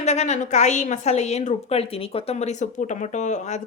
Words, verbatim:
ಅಂದಾಗ ನಾನು ಕಾಯಿ ಮಸಾಲೆ ಏನು ರುಬ್ಕೊಳ್ತೀನಿ, ಕೊತ್ತಂಬರಿ ಸೊಪ್ಪು ಟೊಮೊಟೊ ಅದು